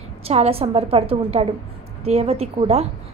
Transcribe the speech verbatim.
చాలా సంబరపడుతూ ఉంటాడు. రేవతి కూడా